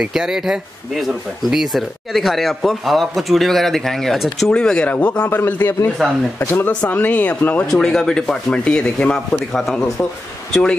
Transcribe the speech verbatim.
क्या रेट है? बीस रुपए। बीस रुपए। क्या दिखा रहे हैं आपको? अब आपको चूड़ी वगैरह दिखाएंगे। अच्छा चूड़ी वगैरह वो कहाँ पर मिलती है अपनी? सामने। अच्छा मतलब सामने ही है अपना वो चूड़ी का भी डिपार्टमेंट। ये देखिए मैं आपको दिखाता हूँ दोस्तों चूड़ी